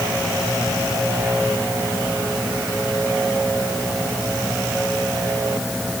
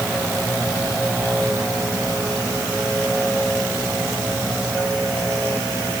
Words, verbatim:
(no speech)